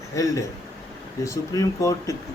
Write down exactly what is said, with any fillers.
held. The Supreme Court